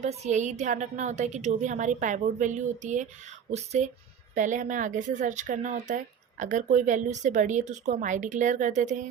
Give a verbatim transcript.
बस यही ध्यान रखना होता है कि जो भी हमारी पाइवोट वैल्यू होती है उससे पहले हमें आगे से सर्च करना होता है। अगर कोई वैल्यू उससे बड़ी है तो उसको हम आई डिक्लेयर कर देते हैं।